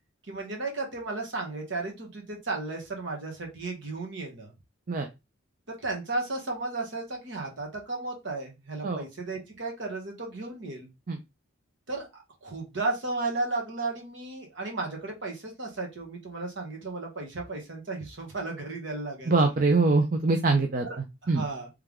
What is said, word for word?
की म्हणजे नाही का ते मला सांगायचे, "अरे तू तिथे चाललायस तर माझ्यासाठी हे घेऊन ये ना." बरं. तर त्यांचा असा समज असायचा, की हा तर आता कमवत-आहे, ह्याला हो. पैसे द्यायची काय गरज आहे, तो घेऊन येईल. हं. तर खूपदा असं व्हायला लागलं आणि मी आणि माझ्याकडे पैसेच नसायचे हो. मी तुम्हाला सांगितलं मला पैशा-पैशांचा हिशोब मला घरी द्यायला लागायचा. बापरे! हो, हो तुम्ही सांगितलं तर आता. हं. हां.